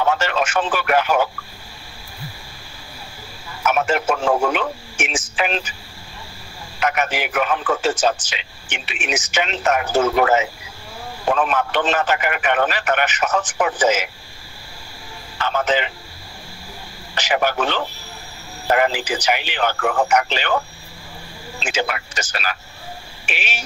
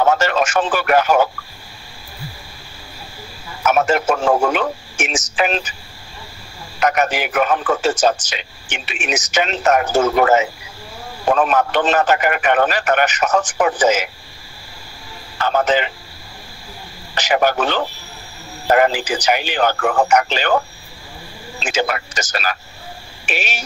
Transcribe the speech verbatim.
আমাদের অসংখ্য গ্রাহক আমাদের পণ্যগুলো ইনস্ট্যান্ট টাকা দিয়ে গ্রহণ করতে চাচ্ছে, কিন্তু ইনস্ট্যান্ট তার দুর্গোড়ায় কোনো মাধ্যম না থাকার কারণে তারা সহজ পর্যায়ে আমাদের সেবাগুলো তারা নিতে চাইলেও আগ্রহ থাকলেও নিতে পারতেছে না। এই